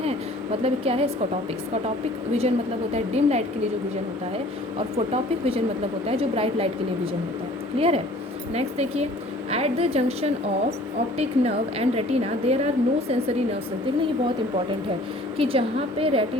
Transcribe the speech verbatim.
हैं। मतलब क्या है, स्कोटॉपिक। स्कोटॉपिक विजन मतलब होता है डिम लाइट के लिए जो विजन होता है, और फोटॉपिक विजन मतलब होता है जो ब्राइट लाइट के लिए विजन होता है। क्लियर है। नेक्स्ट देखिए, at the junction of optic nerve and retina there are no sensory nerves. देखना ये बहुत इंपॉर्टेंट है कि जहाँ पे रेटिना